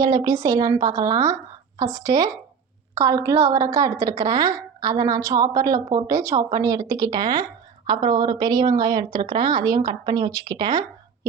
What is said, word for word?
எப்படி செய்யலான்னு பார்க்கலாம். ஃபஸ்ட்டு கால் கிலோ அவரைக்காய் எடுத்துருக்கிறேன். அதை நான் சாப்பரில் போட்டு சாப் பண்ணி எடுத்துக்கிட்டேன். அப்புறம் ஒரு பெரிய வெங்காயம் எடுத்துருக்கிறேன், அதையும் கட் பண்ணி வச்சுக்கிட்டேன்.